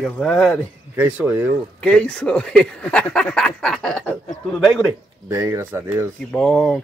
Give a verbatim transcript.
Giovanni. Quem sou eu? Quem sou eu? Tudo bem, guri? Bem, graças a Deus. Que bom.